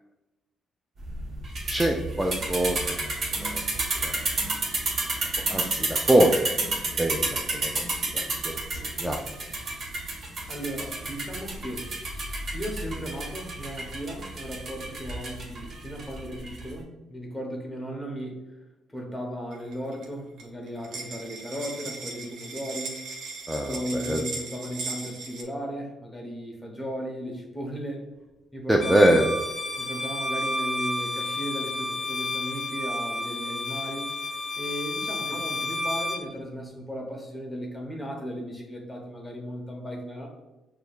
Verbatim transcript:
C'è qualcosa anzi la cosa bella che non si dà. Allora, diciamo che io ho sempre amato la natura, un rapporto che ho avanti fino a quando ero piccolo. Mi ricordo che mia nonna mi portava nell'orto, magari a piantare le carote, raccogliere i pomodori, Ah, poi mi bello. portava nei campi a scivolare, magari i fagioli, le cipolle, mi Che portava, bello. mi portava magari nelle cascine dalle sue, delle sue amiche a vedere gli animali e diciamo che anche mio padre mi ha trasmesso un po' la passione delle camminate, delle biciclettate magari in mountain bike nella,